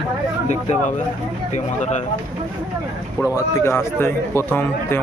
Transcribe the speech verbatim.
দেখতে পাবে। মাথাটা পুরো থেকে আসতে প্রথম